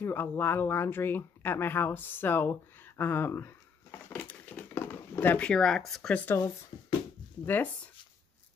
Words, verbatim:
through a lot of laundry at my house. So um, the Purex crystals, this